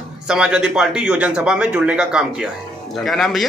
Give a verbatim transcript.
Samajwadi party योजना सभा में जुड़ने का काम किया है। क्या नाम भैया?